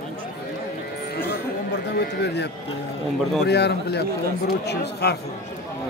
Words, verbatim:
o'n birdan o'tib beryapti. o'n birdan bir yarim qilyapti. o'n bir uch yuz har xil.